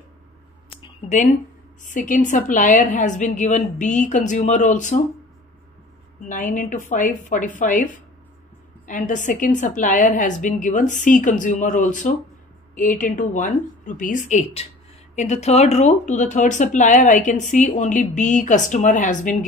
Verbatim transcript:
Then second supplier has been given B consumer also. nine into five, forty-five. And the second supplier has been given C consumer also. eight into one, rupees eight. In the third row, to the third supplier, I can see only B customer has been given.